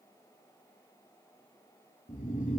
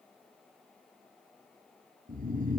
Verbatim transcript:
(no speech)